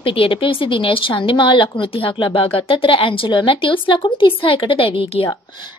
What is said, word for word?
පිටියට පිවිසි දිනේෂ් චන්දිමාල් ලකුණු තිහක් ලබා ගත් අතර ඇන්ජලෝ මැතිව්ස් ලකුණු තිස් හයකට දැවී ගියා.